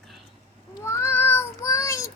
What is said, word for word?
Wow, my